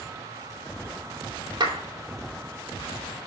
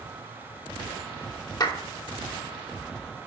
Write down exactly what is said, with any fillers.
(no speech)